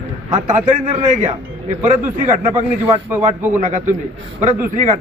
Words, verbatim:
हा तातडी निर्णय घ्या. परत दुसरी घटना बघण्याची वाट वाट बघू नका तुम्ही. परत दुसरी घटना